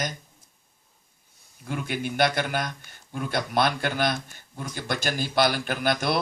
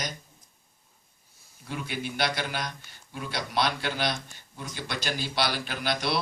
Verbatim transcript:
गुरु की निंदा करना, गुरु का अपमान करना, गुरु के वचन नहीं पालन करना तो